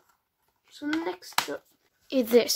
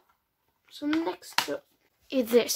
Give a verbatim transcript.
So next is this.